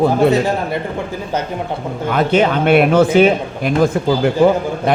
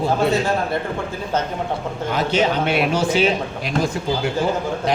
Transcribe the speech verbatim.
ಹಾಕಿ ಆಮೇಲೆ N O C N O C ಕೊಡಬೇಕು.